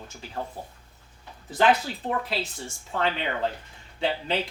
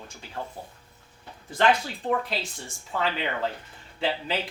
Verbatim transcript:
which will be helpful. There's actually four cases primarily that make